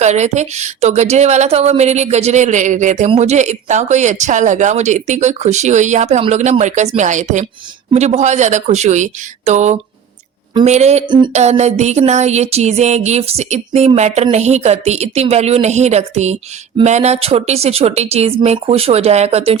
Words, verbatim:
कर रहे थे, तो गजरे वाला था वो मेरे लिए गजरे ले रहे थे। मुझे इतना कोई अच्छा लगा, मुझे इतनी कोई खुशी हुई। यहाँ पे हम लोग ना मरकज़ में आए थे, मुझे बहुत ज़्यादा खुशी हुई। तो मेरे नज़दीक ना ये चीज़ें, गिफ्ट्स इतनी मैटर नहीं करती, इतनी वैल्यू नहीं रखती। मैं ना छोटी से छोटी चीज़ में खुश हो जाया करती हूँ,